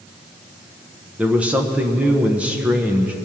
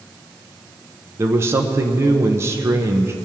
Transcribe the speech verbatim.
There was something new and strange